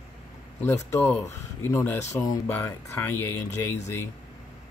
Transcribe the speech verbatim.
Lift Off, you know that song by Kanye and Jay-Z.